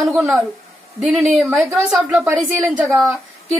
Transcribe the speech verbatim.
అనుకున్నారు. దీనిని మైక్రోసాఫ్ట్ లో పరిశీలించగా